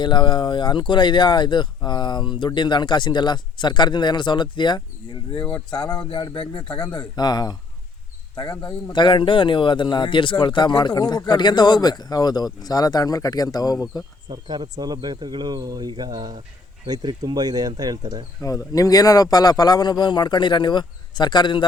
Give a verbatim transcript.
ಇಲ್ಲ ಅನುಕೂಲ ಇದೆಯಾ? ಇದು ದುಡ್ಡಿಂದ ಹಣಕಾಸಿಂದೆಲ್ಲ ಸರ್ಕಾರದಿಂದ ಏನಾದ್ರು ಸವಲತ್ತು ಇದೆಯಾ? ಇಲ್ರಿ, ಒಟ್ಟು ಸಾಲ ಒಂದು ಎರಡು ಬ್ಯಾಂಕ್ನಾಗ ತಗೊಂಡವಿ. ಹಾಂ ಹಾಂ ತಗೊಂಡವಿ ತಗೊಂಡು ನೀವು ಅದನ್ನು ತೀರಿಸ್ಕೊಳ್ತಾ ಮಾಡ್ಕೊಂಡು ಕಟ್ಕೊಂತ ಹೋಗ್ಬೇಕು. ಹೌದೌದು, ಸಾಲ ತಗೊಂಡ್ಮೇಲೆ ಕಟ್ಕೊಂತ ಹೋಗ್ಬೇಕು. ಸರ್ಕಾರದ ಸೌಲಭ್ಯಗಳು ಈಗ ರೈತರಿಗೆ ತುಂಬ ಇದೆ ಅಂತ ಹೇಳ್ತಾರೆ. ಹೌದು, ನಿಮ್ಗೆ ಏನಾರು ಫಲ ಫಲಾನುಭವಿ ಮಾಡ್ಕೊಂಡಿರಾ ನೀವು ಸರ್ಕಾರದಿಂದ?